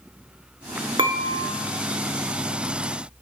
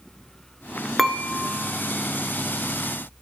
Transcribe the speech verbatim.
(no speech)